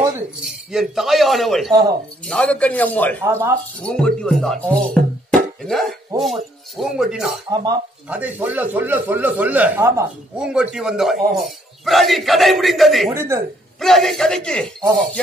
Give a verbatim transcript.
என் தாயானவள் நாகக்கண்ணி அம்மாள் பூங்கொட்டி வந்தாள். என்ன பூங்கொட்டினா அதை சொல்ல சொல்ல சொல்ல சொல்ல பூங்கொட்டி வந்தாள். பிறகு கதை முடிந்தது. முடிந்தது பிறகு கதைக்கு